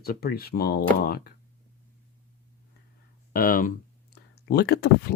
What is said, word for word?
It's a pretty small lock. Um, look at the